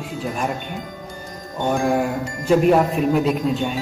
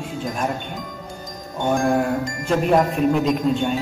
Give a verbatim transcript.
इसी जगह रखें और जब भी आप फिल्में देखने जाएं